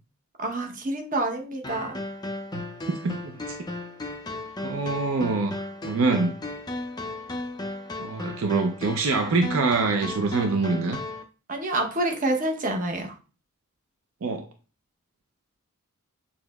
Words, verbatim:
아, 기린도 아닙니다. 뭐지? 어, 그러면 어, 이렇게 물어볼게요. 혹시 아프리카에 주로 사는 동물인가요? 아니요, 아프리카에 살지 않아요. 어,